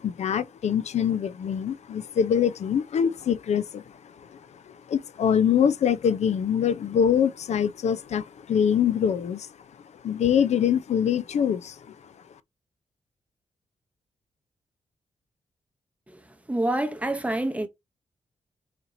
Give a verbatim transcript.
That tension between visibility and secrecy. It's almost like a game where both sides are stuck playing roles they didn't fully choose. What I find